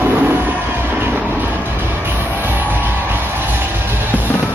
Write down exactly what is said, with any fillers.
(no speech)